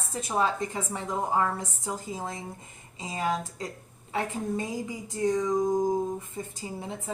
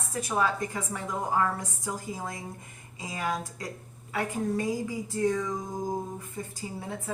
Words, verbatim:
stitch a lot because my little arm is still healing, and it I can maybe do fifteen minutes